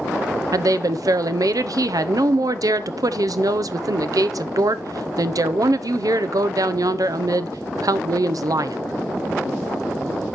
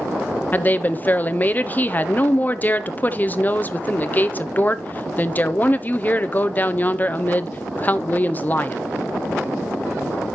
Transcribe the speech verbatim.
Had they been fairly mated, he had no more dared to put his nose within the gates of Dort than dare one of you here to go down yonder amid Count William's lion.